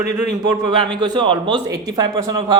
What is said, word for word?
import কৰিব আমি কৈছোঁ almost eighty five percent of